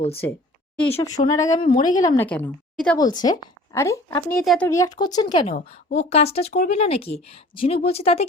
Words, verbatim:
বলছে, এইসব শোনার আগে আমি মরে গেলাম না কেন? রিতা বলছে, আরে আপনি এতে এত রিয়াক্ট করছেন কেন? ও কাজ টাজ করবে না নাকি? ঝিনুক বলছে, তাতে